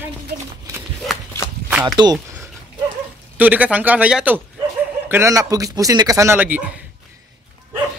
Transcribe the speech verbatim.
Nah tu, tu dekat sangkar saya tu. Kena nak pergi pusing dekat sana lagi.